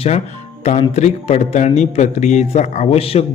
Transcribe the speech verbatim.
तांत्रिक पडताळणी प्रक्रियेचा आवश्यक